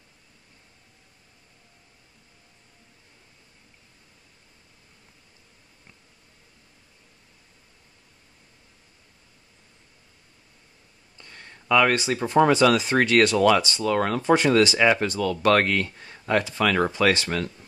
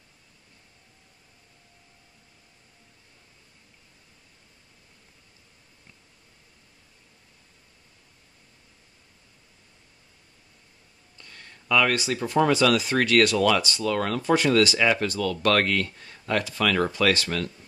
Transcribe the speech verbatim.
Obviously, performance on the three G is a lot slower, and unfortunately this app is a little buggy. I have to find a replacement.